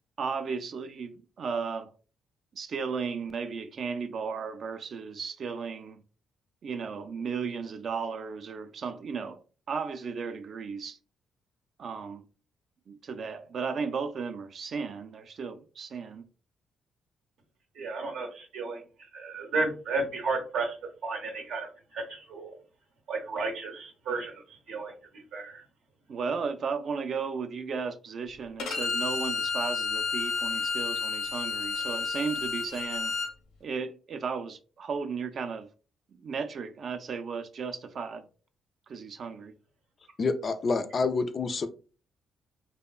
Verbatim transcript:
obviously uh, stealing maybe a candy bar versus stealing, you know, millions of dollars or something, you know, obviously there are degrees um, to that. But I think both of them are sin. They're still sin. Yeah, I don't know if stealing, uh, there, that'd be hard pressed to find any kind of contextual, like righteous version of stealing, to be fair. Well, if I want to go with you guys' position, it says no one despises the thief when he steals when he's hungry. So it seems to be saying, it, if I was holding your kind of metric, I'd say, well, it's justified because he's hungry. Yeah, like I would also,